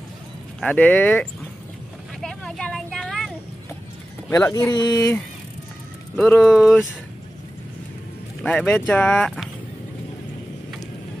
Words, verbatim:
Adek. Adek mau jalan-jalan. Belok kiri. Lurus. Naik becak.